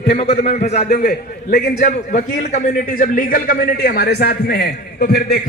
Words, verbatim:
फिर मुकदमे में फंसा देंगे। लेकिन जब वकील कम्युनिटी, जब लीगल कम्युनिटी हमारे साथ में है तो फिर देख